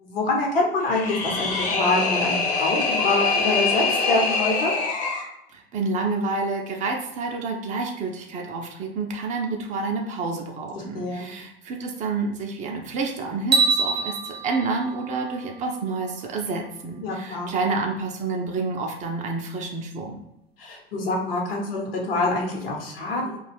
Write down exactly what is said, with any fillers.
Woran erkennt man eigentlich, dass ein Ritual oder eine Pause braucht oder ersetzt werden sollte? Wenn Langeweile, Gereiztheit oder Gleichgültigkeit auftreten, kann ein Ritual eine Pause brauchen. Verstehe. Fühlt es dann sich wie eine Pflicht an, hilft es oft, es zu ändern oder durch etwas Neues zu ersetzen. Ja, klar. Kleine Anpassungen bringen oft dann einen frischen Schwung. Du, sag mal, kann so ein Ritual eigentlich auch schaden?